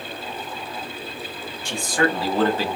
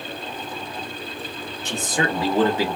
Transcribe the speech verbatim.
She certainly would have been